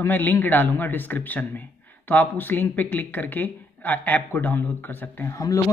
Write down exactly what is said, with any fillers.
तो मैं लिंक डालूंगा डिस्क्रिप्शन में, तो आप उस लिंक पे क्लिक करके ऐप को डाउनलोड कर सकते हैं। हम लोगों